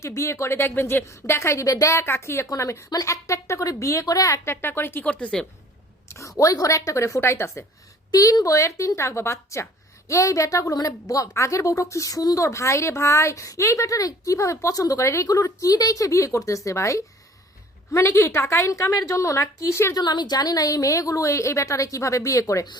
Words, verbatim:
বিয়ে করে দেখবেন যে দেখাই দিবে, দেখ আখি এখন আমি, মানে একটা একটা করে বিয়ে করে একটা একটা করে কি করতেছে, ওই ঘরে একটা করে ফুটাইতেছে। তিন বইয়ের তিনটা বাচ্চা। এই বেটাগুলো মানে আগের বউটা কি সুন্দর ভাই রে ভাই, এই বেটারে কিভাবে পছন্দ করে, এইগুলোর কি দেখে বিয়ে করতেছে ভাই? মানে কি টাকা ইনকামের জন্য না কিসের জন্য আমি জানি না, এই মেয়েগুলো এই এই বেটারে কিভাবে বিয়ে করে।